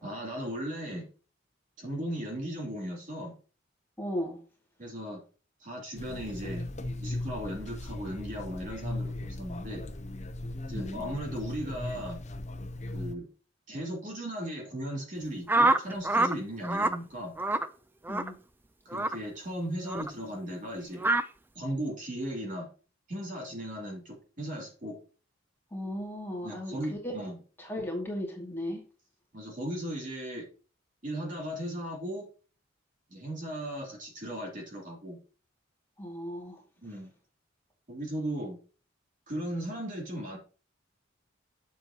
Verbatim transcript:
아, 나는 원래 전공이 연기 전공이었어. 어, 그래서 다 주변에 이제 뮤지컬하고 연극하고 연기하고 막 이런 사람들 보고 있었는데 이제 뭐 아무래도 우리가 그 계속 꾸준하게 공연 스케줄이 있고 촬영 스케줄이 있는 게 아니다 보니까 음, 그렇게 처음 회사로 들어간 데가 이제 광고 기획이나 행사 진행하는 쪽 회사였었고 어, 그냥 아, 거기 되게 어 잘 연결이 됐네. 맞아 거기서 이제 일하다가 퇴사하고 이제 행사 같이 들어갈 때 들어가고 어, 음 거기서도 그런 사람들이 좀 많,